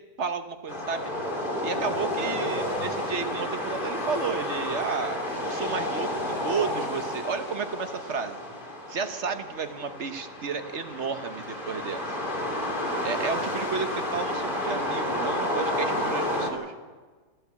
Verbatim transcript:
falar alguma coisa, sabe? E acabou que nesse dia, no outro episódio, ele falou, ele, ah, eu sou mais louco que todos vocês. Olha como é que começa a frase. Você já sabe que vai vir uma besteira enorme depois dessa. É, é o tipo de coisa que você fala no seu amigo, não no podcast para as pessoas.